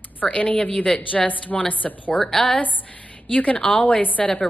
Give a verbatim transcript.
For any of you that just want to support us, you can always set up a